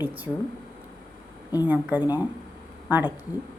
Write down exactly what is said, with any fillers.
വെച്ചു. ഇനി നമുക്കതിനെ മടക്കി